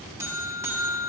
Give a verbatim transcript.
(no speech)